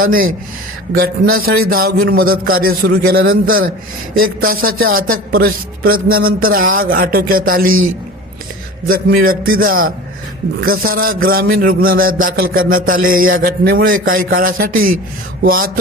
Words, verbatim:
ने घटनास्थळी धाव घेऊन मदत कार्य सुरू केल्यानंतर एक तासाच्या अथक प्रयत्नानंतर आग आटोक्यात आली. जखमी व्यक्तीला कसारा ग्रामीण रुग्णालयात दाखल करण्यात आले. या घटनेमुळे काही काळासाठी वाहतूक